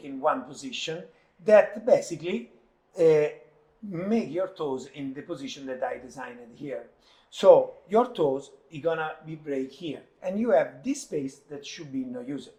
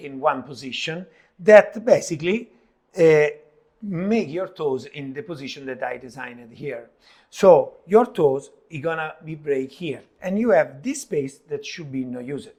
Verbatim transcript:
in one position that basically uh, make your toes in the position that I designed here. So your toes are gonna be break here, and you have this space that should be no used.